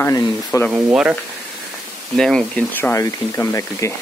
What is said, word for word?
and full of water. Then we can try, we can come back again.